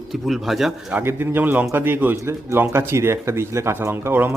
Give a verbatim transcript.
ফুল ভাজা আগের দিন যেমন লঙ্কা দিয়ে করেছিল, লঙ্কা চিড়ে একটা দিয়েছিল কাঁচা লঙ্কা, ওরকম